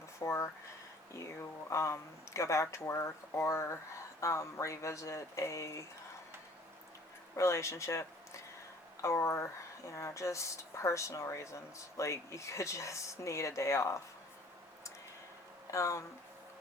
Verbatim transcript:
before you um, go back to work or um, revisit a relationship, or, you know, just personal reasons. Like, you could just need a day off. Um,